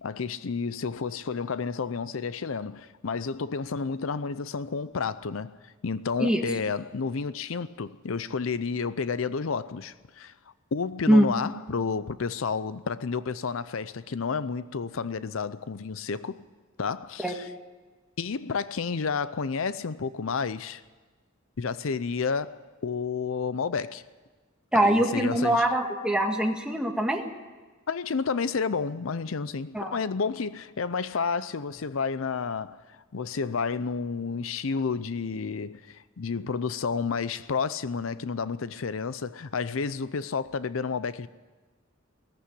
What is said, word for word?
A questão, se eu fosse escolher um Cabernet Sauvignon, seria chileno. Mas eu tô pensando muito na harmonização com o prato, né? Então, Isso. é, no vinho tinto, eu escolheria, eu pegaria dois rótulos. O Pinot Noir, Uhum. pro, pro pessoal, para atender o pessoal na festa que não é muito familiarizado com vinho seco, tá? Certo. E para quem já conhece um pouco mais, já seria o Malbec. Tá, e Aí o seriam Pinot essas. Noir o quê? Argentino também? Argentino também seria bom, argentino sim. Tá. Mas é bom que é mais fácil, você vai na, você vai num estilo de, de produção mais próximo, né, que não dá muita diferença. Às vezes o pessoal que tá bebendo Malbec